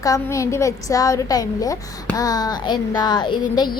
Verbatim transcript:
ക്കാൻ വേണ്ടി വെച്ച ആ ഒരു ടൈമിൽ എന്താ ഇതിൻ്റെ ഈ